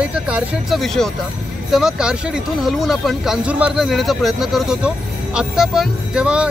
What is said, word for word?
एक कारशेडचा विषय होता, तेव्हा कारशेड इथून हलवून आपण कांजूरमार्गला नेण्याचा प्रयत्न करत होतो. आत्ता पण जेव्हा